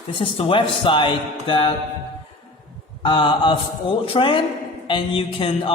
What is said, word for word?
This is the website that uh, of Ultran, and you can